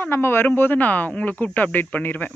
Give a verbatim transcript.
நம்ம வரும்போது நான் உங்களுக்கு கூப்பிட்டு அப்டேட் பண்ணிடுவேன்.